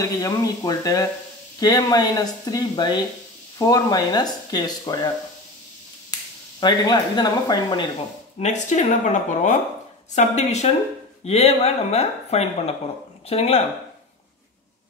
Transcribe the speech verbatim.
m equal to k minus three by four minus k square. ரைட்டுங்களா? இதை நம்ம find பண்ணியிருக்கோம். நெக்ஸ்ட் என்ன பண்ண போகிறோம்? சப்டிவிஷன் ஏவை நம்ம ஃபைண்ட் பண்ண போகிறோம். சரிங்களா?